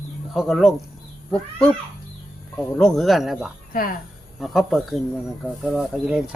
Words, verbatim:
เขาก็ลงปุ๊บปุ๊บเขาก็ลงคือกันแล้วบ่ค่ะเขาเปิดขึ้นมันก็ก็ว่าเขาจะเล่น